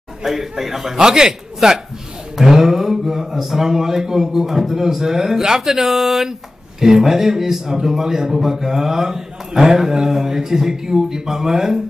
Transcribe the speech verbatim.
Tarik nafas. Okey, start. Hello, good, Assalamualaikum. Good afternoon, sir. Good afternoon. Okay, my name is Abdul Malik Abu Bakar. I'm uh, H S A Q department.